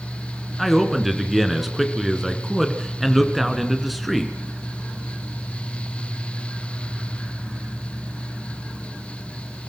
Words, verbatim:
I opened it again as quickly as I could and looked out into the street.